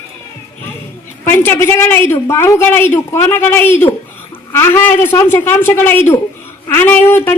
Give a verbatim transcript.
ಪಂಚಭುಜಗಳೈದು, ಬಾಹುಗಳೈದು, ಕೋನಗಳೈದು, ಆಹಾರದ ಸ್ವಾಂಶ ಕಾಂಶಗಳೈದು. ಆನೆಯು